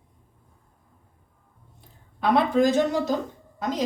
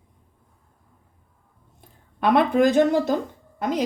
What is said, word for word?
আমার প্রয়োজন মতন আমি